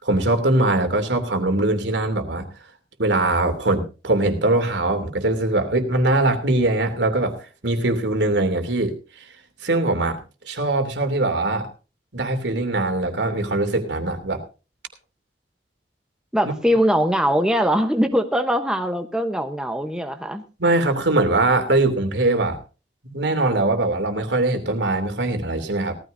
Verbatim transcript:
ผมชอบต้นไม้แล้วก็ชอบความร่มรื่นที่นั่นแบบว่าเวลาผมผมเห็นต้นมะพร้าวผมก็จะรู้สึกแบบเฮ้ยมันน่ารักดีอะไรเงี้ยแล้วก็แบบมีฟิลฟิลหนึ่งอะไรเงี้ยพี่ซึ่งผมอ่ะชอบชอบที่แบบว่าได้ฟีลลิ่งนั้นแล้วก็มีความรู้สึกนั้นอ่ะแบบ แบบฟิลเหงาเหงาเงี้ยเหรอดูต้นมะพร้าวแล้วก็เหงาเหงาเงี้ยเหรอคะไม่ครับคือเหมือนว่าเราอยู่กรุงเทพอะแน่นอนแล้วว่าแบบว่าเราไม่ค่อยได้เห็นต้นไม้ไม่ค่อยเห็นอะไรใช่ไหมครับ